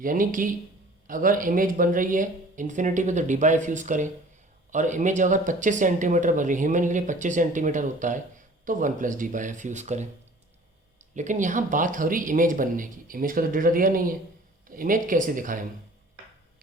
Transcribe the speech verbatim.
यानी कि अगर इमेज बन रही है इन्फिनिटी पे तो डी बाई एफ यूज़ करें, और इमेज अगर पच्चीस सेंटीमीटर बन रही है, ह्यूमन के लिए पच्चीस सेंटीमीटर होता है, तो one plus D by F use करें। लेकिन यहाँ बात हो रही इमेज बनने की, इमेज का तो डेटा दिया नहीं है, तो इमेज कैसे दिखाएं हम।